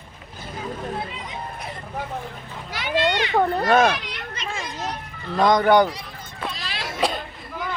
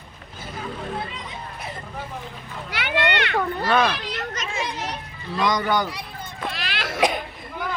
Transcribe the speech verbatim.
నాకు రాదు.